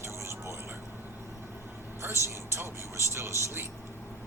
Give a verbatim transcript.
to his boiler. Percy and Toby were still asleep,